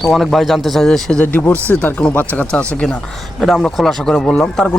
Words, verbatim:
তো অনেক ভাই জানতে চাই যে সে যে ডিভোর্সে তার কোনো বাচ্চা কাচ্চা আছে কিনা, এটা আমরা খোলাসা করে বললাম। তার